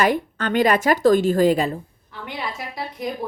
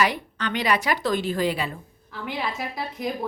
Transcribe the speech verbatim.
তাই আমের আচার তৈরি হয়ে গেল। আমের আচারটা খেয়ে